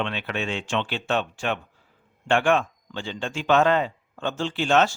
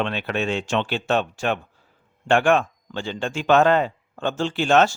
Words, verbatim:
सामने खड़े रहे, चौंके तब जब डागा मजेंटा थी पा रहा है और अब्दुल की लाश